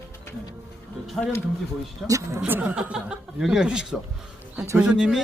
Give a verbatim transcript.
네. 촬영 금지 보이시죠? 자, 여기가 휴식소. 아, 교수님이